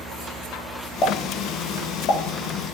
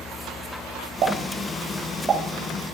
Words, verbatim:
(no speech)